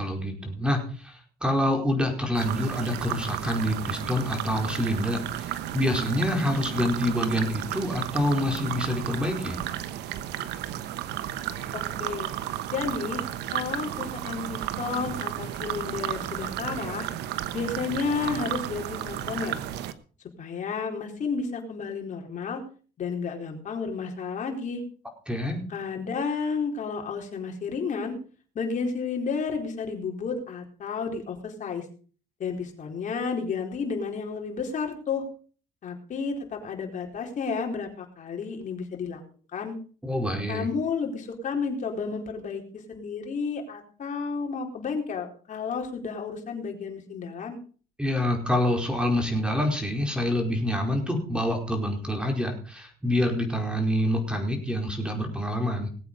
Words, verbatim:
kalau gitu. Nah, kalau udah terlanjur ada kerusakan di piston atau silinder, biasanya harus ganti bagian itu atau masih bisa diperbaiki? Oke, jadi kalau kerusakan piston atau silinder sudah parah, biasanya harus ganti komponen supaya mesin bisa kembali normal dan nggak gampang bermasalah lagi. Oke. Kadang kalau ausnya masih ringan, bagian silinder bisa dibubut atau di oversize dan pistonnya diganti dengan yang lebih besar tuh. Tapi tetap ada batasnya ya berapa kali ini bisa dilakukan. Oh, baik. Kamu lebih suka mencoba memperbaiki sendiri atau mau ke bengkel kalau sudah urusan bagian mesin dalam? Ya, kalau soal mesin dalam sih, saya lebih nyaman tuh bawa ke bengkel aja, biar ditangani mekanik yang sudah berpengalaman.